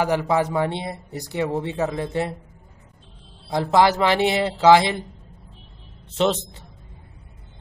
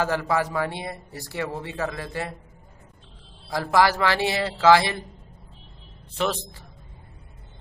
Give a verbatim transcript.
अल्फाज मानी है, इसके वो भी कर लेते हैं। अल्फाज मानी है काहिल, सुस्त,